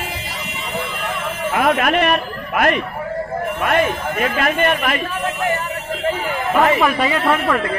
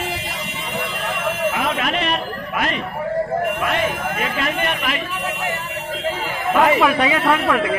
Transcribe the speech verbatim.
हाँ डाले यार भाई, भाई एक डाल दे यार भाई। ट्रक पलट गया, ट्रक पलट गया।